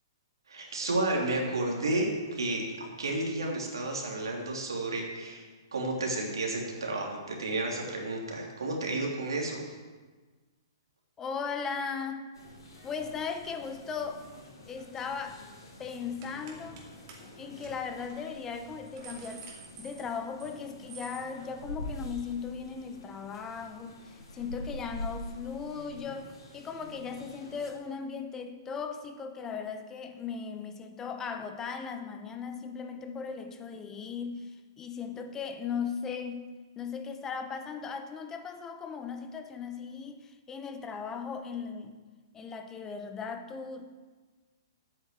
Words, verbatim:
Suar, me acordé que aquel día me estabas hablando sobre cómo te sentías en tu trabajo. Te tenía esa pregunta. ¿Cómo te ha ido con eso? Hola, pues sabes que justo estaba pensando en que la verdad debería de, co- de cambiar de trabajo porque es que ya, ya como que no me siento bien en el trabajo, siento que ya no fluyo y como que ya se siente un ambiente tóxico que la verdad es que me, me siento agotada en las mañanas simplemente por el hecho de ir y siento que no sé, no sé qué estará pasando. ¿A ti no te ha pasado como una situación así en el trabajo en, en la que verdad tú